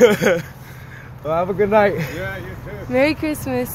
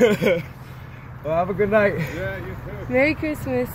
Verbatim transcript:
Well, have a good night. Yeah, you too. Merry Christmas.